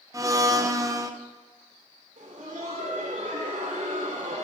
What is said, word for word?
(no speech)